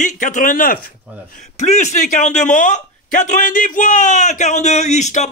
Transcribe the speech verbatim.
quatre-vingt-neuf. quatre-vingt-neuf. Plus les quarante-deux mois, quatre-vingt-dix fois quarante-deux.